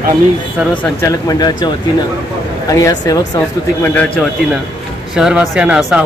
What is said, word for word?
आम्ही सर्व संचालक मंडळाच्या वतीनं आणि या सेवक सांस्कृतिक मंडळाच्या वतीनं शहरवासियांना असा